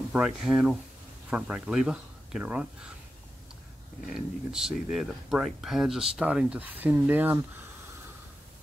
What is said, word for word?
brake handle, front brake lever, get it right. And you can see there the brake pads are starting to thin down.